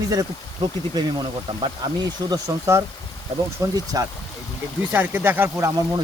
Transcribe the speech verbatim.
নিজেরা খুব প্রকৃতিপ্রেমী মনে করতাম, বাট আমি সুদর্শন স্যার এবং সঞ্জিত স্যার এই দুই স্যারকে দেখার পর আমার মনে